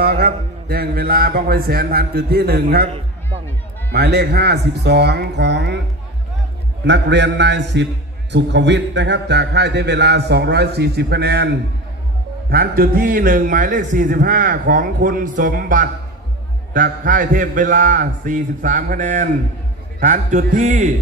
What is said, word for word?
ครับแจ้งเวลาบั้งไฟแสนฐานจุดที่หนึ่งครับหมายเลขห้าสิบสองของนักเรียนนายสิทธิ์สุขวิทย์นะครับจากค่ายได้เวลาสองร้อยสี่สิบคะแนนฐานจุดที่หนึ่งหมายเลขสี่สิบห้าของคุณสมบัติจากค่ายเทพเวลาสี่สิบสามคะแนนฐานจุดที่